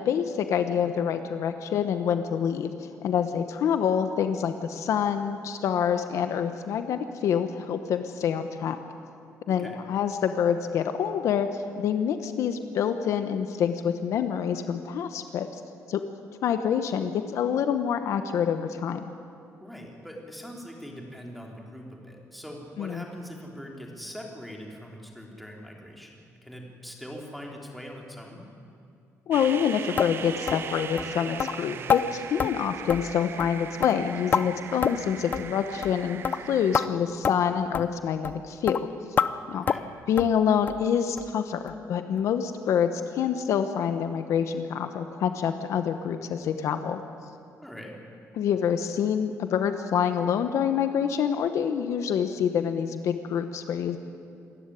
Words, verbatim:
basic idea of the right direction and when to leave. And as they travel, things like the sun, stars, and Earth's magnetic field help them stay on track. And then Okay. as the birds get older, they mix these built in instincts with memories from past trips. So each migration gets a little more accurate over time. Right, but it sounds like they depend on the group a bit. So, what Hmm. happens if a bird gets separated from its group during migration? Can it still find its way on its own? Well, even if a bird gets separated from its group, it can often still find its way using its own sense of direction and clues from the sun and Earth's magnetic field. Now, Okay. being alone is tougher, but most birds can still find their migration path or catch up to other groups as they travel. All right. Have you ever seen a bird flying alone during migration, or do you usually see them in these big groups where you